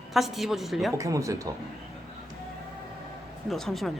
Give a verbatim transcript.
다시 뒤집어 주실래요? 포켓몬 센터. 너 잠시만요.